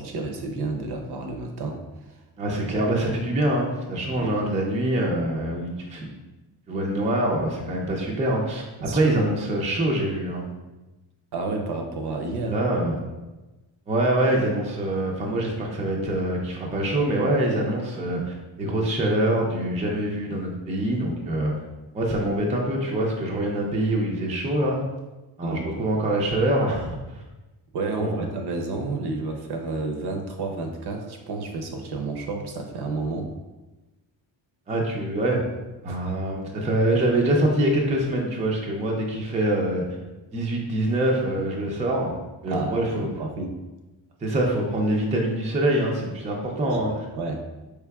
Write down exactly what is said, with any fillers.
sortir et c'est bien de l'avoir le matin. Ah, c'est clair, bah, ça fait du bien, hein. Ça change, hein, de la nuit, heu, où tu tu tu vois le noir, heu, c'est quand même pas super, hein. Après, ils annoncent chaud, j'ai vu, hein. Ah ouais, par rapport à hier. Là, heu ouais, ouais, ils annoncent, heu enfin moi j'espère que ça va être, heu, qu'il fera pas chaud, mais ouais, ils annoncent, heu, des grosses chaleurs du jamais vu dans notre pays, donc heu, moi ça m'embête un peu, tu vois? Parce que je reviens d'un pays où il faisait chaud là. Alors je Mmh. retrouve encore la chaleur. Ouais, en Bon, vrai, tu raison. Il va faire, heu, vingt-trois vingt-quatre. Je pense je vais sortir mon short, ça fait un moment. ah tu ouais, ah, ça fait j'avais déjà senti il y a quelques semaines, tu vois? Parce que moi dès qu'il fait, heu, dix-huit dix-neuf, heu, je le sors. Mais bon, Ah, moi il faut comme Paris. c'est ça, il faut prendre les vitamines du soleil, hein, c'est le plus important, hein. Ouais.